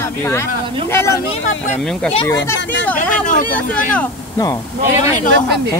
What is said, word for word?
De lo mismo, pues. Dame un castigo. ¿Qué es un castigo? ¿Es aburrido, sí o no? No. No,